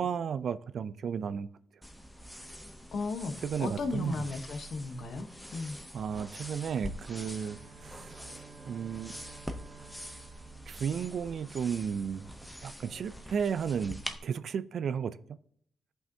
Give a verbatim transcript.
영화가 가장 기억에 나는 것 같아요. 어 최근에 어떤 봤던 영화 말씀하시는 건가요? 음. 아 최근에 그 음 주인공이 좀 약간 실패하는 계속 실패를 하거든요.